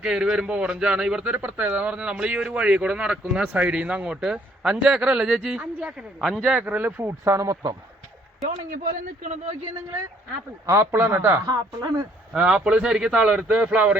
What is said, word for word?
കയറി വരുമ്പോൾ ഓറഞ്ചാണ്. ഇവിടുത്തെ ഒരു പ്രത്യേകത എന്ന് പറഞ്ഞാൽ നമ്മൾ ഈ ഒരു വഴി കൂടെ നടക്കുന്ന സൈഡിൽ നിന്ന് അങ്ങോട്ട് അഞ്ചേക്കർ അല്ലേ ചേച്ചി? അഞ്ചേക്കറിൽ ഫ്രൂട്ട്സ് ആണ് മൊത്തം. ആപ്പിളാണ് കേട്ടാ. ആപ്പിള് ശരിക്കും തളർത്ത് ഫ്ലവർ